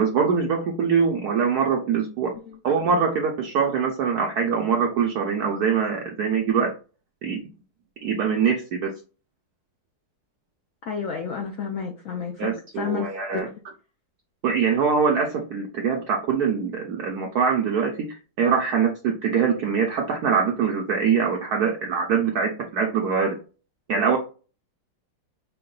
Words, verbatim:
بس برضه مش باكله كل يوم ولا مرة في الأسبوع، هو مرة كده في الشهر مثلا أو حاجة، أو مرة كل شهرين، أو زي ما زي ما يجي الوقت ي- يبقى من نفسي بس. ايوه ايوه، انا فاهماك فاهماك فاهماك بس فاهمه هو يعني الفكره. يعني هو هو للأسف الاتجاه بتاع كل ال- ال- المطاعم دلوقتي هي رايحة نفس اتجاه الكميات. حتى احنا العادات الغذائية أو الحدا- العادات بتاعتنا في الأكل اتغيرت. يعني الأول